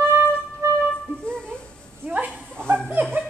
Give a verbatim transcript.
You want?